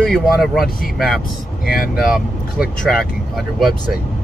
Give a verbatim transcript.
You want to run heat maps and um, click tracking on your website.